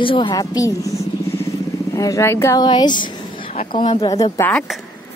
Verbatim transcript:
So happy. Right guys, I call my brother back